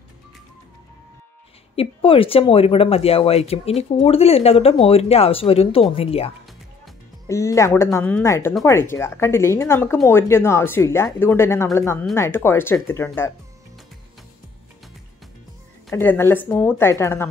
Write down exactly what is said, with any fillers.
ഇപ്പോൾ ഒഴിച്ച മോരും കൂടെ മതിയാവുമായിരിക്കും. ഇനി കൂടുതൽ ഇതിൻ്റെ അതോട്ട് മോരിൻ്റെ ആവശ്യം വരുമെന്ന് തോന്നില്ല. എല്ലാം കൂടെ നന്നായിട്ടൊന്ന് കുഴയ്ക്കുക. കണ്ടില്ലേ, ഇനി നമുക്ക് മോരിൻ്റെ ഒന്നും ആവശ്യമില്ല. ഇതുകൊണ്ട് തന്നെ നമ്മൾ നന്നായിട്ട് കുഴച്ചെടുത്തിട്ടുണ്ട്. കണ്ടില്ലേ, നല്ല സ്മൂത്തായിട്ടാണ് നമ്മൾ